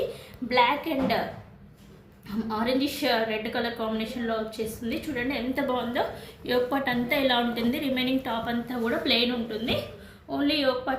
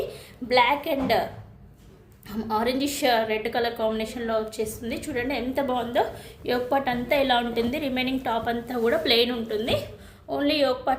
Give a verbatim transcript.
Black and orangish red colour కాంబినేషన్లో వచ్చేస్తుంది. చూడండి ఎంత బాగుందో. యోక్ పార్ట్ అంతా ఇలా ఉంటుంది, రిమైనింగ్ టాప్ అంతా కూడా ప్లెయిన్ ఉంటుంది. Only yoke part